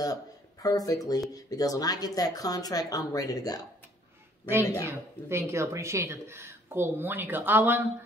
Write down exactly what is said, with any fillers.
up perfectly, because when I get that contract, I'm ready to go. Ready Thank to go. you. Thank you. Appreciate it. Call Monica. Alan.